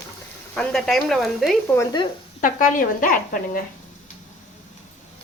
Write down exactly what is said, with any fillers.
அந்த டைமில் வந்து இப்போ வந்து தக்காளியை வந்து ஆட் பண்ணுங்கள்.